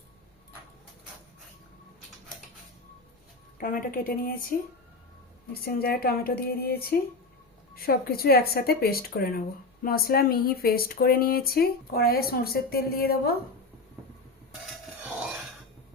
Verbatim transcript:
Tomato কেটে নিয়েছি, mixing জারে টমেটো দিয়ে দিয়েছি। সব কিছু একসাথে পেস্ট করে নেব। মশলা মিহি পেস্ট করে নিয়েছি। কড়াইয়ে সরষের তেল দিয়ে দেবো।